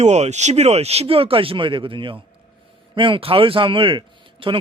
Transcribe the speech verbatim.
십이월, 십일월, 십이월까지 심어야 되거든요. 왜냐면 가을 삶을 저는